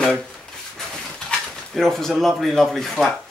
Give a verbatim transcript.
It offers a lovely, lovely flat